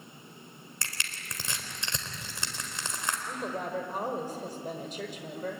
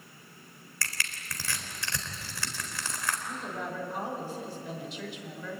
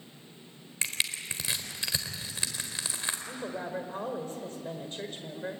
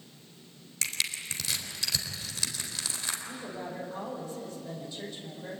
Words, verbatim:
Uncle Robert always has been a church member.